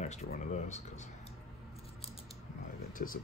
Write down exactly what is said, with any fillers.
extra one of those because I might anticipate.